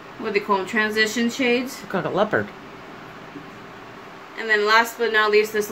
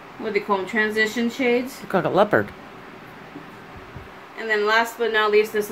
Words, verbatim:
what do they call them? Transition shades. Look like a leopard. And then last but not least, this